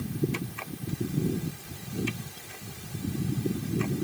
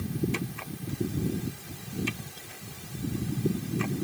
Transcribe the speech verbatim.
(no speech)